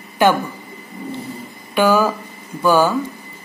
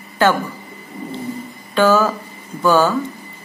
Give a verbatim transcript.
tub, ट ब